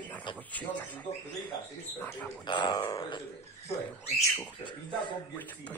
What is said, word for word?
Nata,